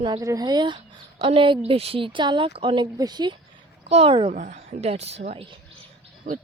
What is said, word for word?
নাদের ভাইয়া অনেক বেশি চালাক, অনেক বেশি কর্মা, দ্যাটস ওয়াই।